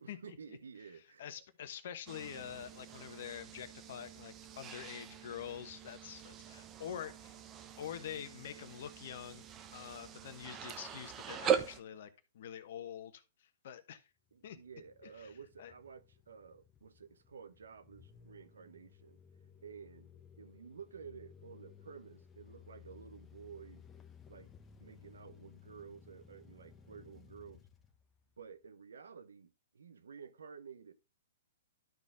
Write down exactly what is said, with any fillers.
Yeah. Especially uh, like whenever they're objectifying like underage girls, that's or or they make them look young, uh, but then use the excuse that they're actually like really old. But yeah, uh, what's that? I, I watch. Uh, what's it? It's called Jobless Reincarnation, and if you look at it on the premise, it looked like a little boy like making out with girls and, and like flirting with girls, but in reality, he's reincarnated